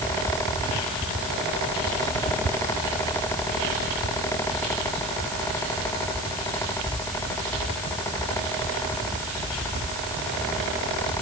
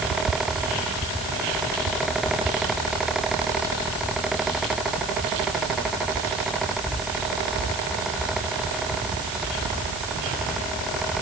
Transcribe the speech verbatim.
(no speech)